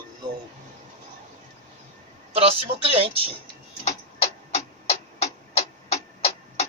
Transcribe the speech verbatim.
no próximo cliente.